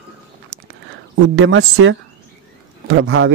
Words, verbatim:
उद्यमस्य प्रभावे